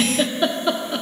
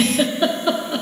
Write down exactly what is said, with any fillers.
(no speech)